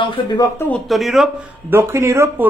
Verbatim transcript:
অংশ বিভক্ত, উত্তর ইউরোপ, দক্ষিণ ইউরোপ,